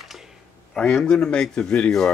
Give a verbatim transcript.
I am going to make the video